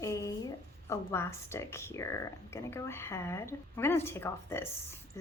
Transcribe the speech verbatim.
a elastic here. I'm gonna go ahead, I'm gonna take off this